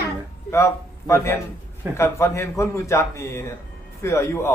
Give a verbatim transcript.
ครับฟันเห็นขันฟันเห็นคนรู้จักนี่เสื้ออายุเอา